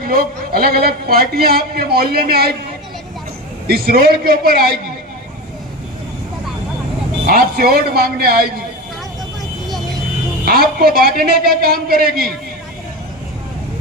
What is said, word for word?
लोग अलग अलग पार्टियां आपके मोहल्ले में आएगी, इस रोड के ऊपर आएगी, आपसे वोट मांगने आएगी, आपको बांटने का काम करेगी।